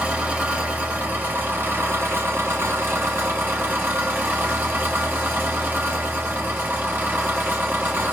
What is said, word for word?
(no speech)